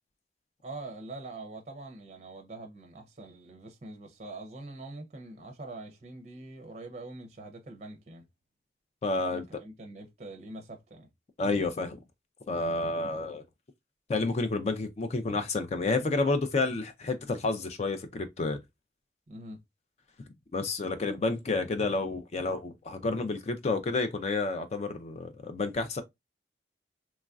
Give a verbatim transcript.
اه لا لا، هو طبعا يعني هو الذهب من احسن الانفستمنتس، بس اظن ان هو ممكن عشرة عشرين دي قريبة قوي من شهادات البنك يعني. لو فانت بنتكلمت ان قيمة القيمة ثابتة يعني. ايوه فاهم. ف يعني ممكن يكون البنك ممكن يكون احسن كمان، هي فكره برضو فيها ال- حته الحظ شويه في الكريبتو يعني. مهم. بس لكن البنك كده، لو يعني لو هقارنه بالكريبتو او كده، يكون هي يعتبر بنك احسن.